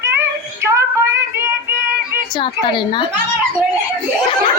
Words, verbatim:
চার তারে না